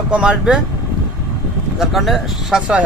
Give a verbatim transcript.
কম আসবে, যার কারণে সাশ্রয়